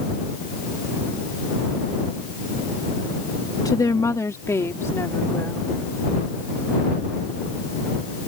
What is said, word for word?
To their mothers babes never will.